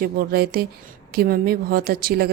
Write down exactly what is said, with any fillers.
बोल रहे थे कि मम्मी बहुत अच्छी लग